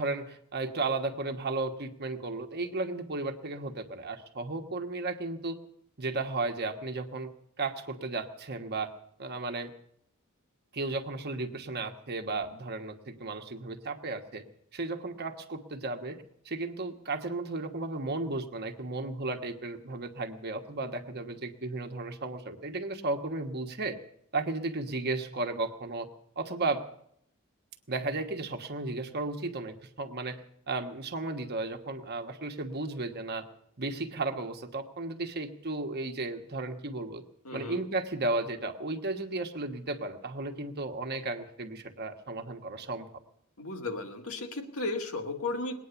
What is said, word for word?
ধরেন আ একটু আলাদা করে ভালো ট্রিটমেন্ট করল। তো এইগুলা কিন্তু পরিবার থেকে হতে পারে। আর সহকর্মীরা কিন্তু যেটা হয় যে আপনি যখন কাজ করতে যাচ্ছেন বা আ মানে কেউ যখন আসলে ডিপ্রেশন এ আছে বা ধরেন হচ্ছে একটু মানসিকভাবে চাপে আছে, সে যখন কাজ করতে যাবে, সে কিন্তু কাজের মধ্যে ঐরকমভাবে মন বসবে না। একটু মন ভোলা টাইপের ভাবে থাকবে অথবা দেখা যাবে যে বিভিন্ন ধরনের সমস্যা হবে। এটা কিন্তু সহকর্মী বুঝে তাকে যদি একটু জিজ্ঞেস করে কখনো অথবা দেখা যায় কি যে সবসময় জিজ্ঞেস করা উচিতও না। একটু স মানে আ সময় দিতে হয়। যখন আ আসলে সে বুঝবে যে না বেশি খারাপ অবস্থা, তখন যদি সে একটু এই যে ধরেন কি বলব? হু, মানে হু। empathy দেওয়া যেটা, ওইটা যদি আসলে দিতে পারে তাহলে কিন্তু অনেকাংশে বিষয়টা সমাধান করা সম্ভব। বুঝতে পারলাম। তো সেক্ষেত্রে সহকর্মী